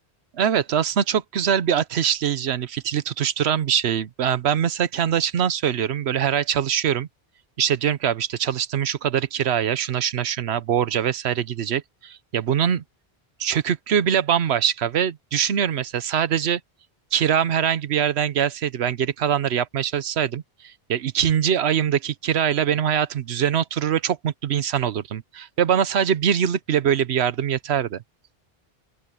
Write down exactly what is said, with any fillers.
Evet, aslında çok güzel bir ateşleyici, yani fitili tutuşturan bir şey. Ben, ben mesela kendi açımdan söylüyorum. Böyle her ay çalışıyorum. İşte diyorum ki abi, işte çalıştığımın şu kadarı kiraya, şuna şuna şuna, borca vesaire gidecek. Ya bunun çöküklüğü bile bambaşka ve düşünüyorum, mesela sadece kiram herhangi bir yerden gelseydi, ben geri kalanları yapmaya çalışsaydım, ya ikinci ayımdaki kirayla benim hayatım düzene oturur ve çok mutlu bir insan olurdum. Ve bana sadece bir yıllık bile böyle bir yardım yeterdi.